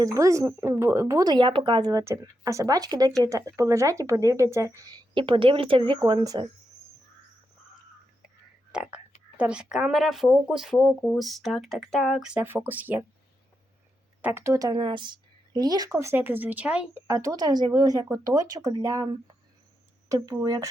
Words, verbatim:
Буду, буду я показувати. А собачки доки полежать і подивляться, і подивляться в віконце. Так, зараз камера, фокус, фокус. Так, так, так, все, фокус є. Так, тут у нас ліжко, все як зазвичай, а тут з'явився куточок для, типу, якщо